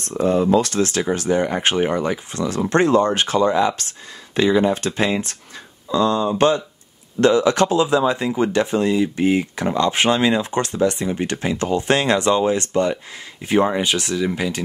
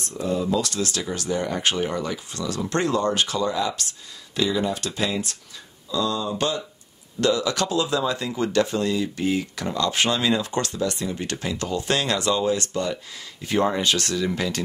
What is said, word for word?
Uh, most of the stickers there actually are like some pretty large color apps that you're gonna have to paint. Uh, but the, a couple of them I think would definitely be kind of optional. I mean, of course the best thing would be to paint the whole thing as always, but if you aren't interested in painting